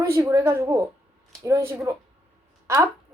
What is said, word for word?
이런 식으로 해가지고 이런 식으로 앞